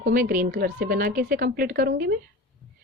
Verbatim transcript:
को मैं green colour से बना के इसे कंप्लीट करूंगी मैं।